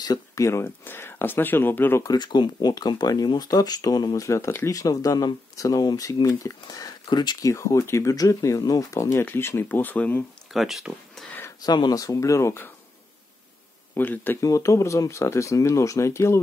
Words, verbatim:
пятьдесят первое. Оснащен воблерок крючком от компании Mustad, что, на мой взгляд, отлично в данном ценовом сегменте. Крючки хоть и бюджетные, но вполне отличные по своему качеству. Сам у нас воблерок выглядит таким вот образом. Соответственно, миножное тело.